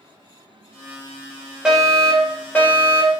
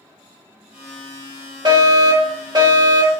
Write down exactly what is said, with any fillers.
(no speech)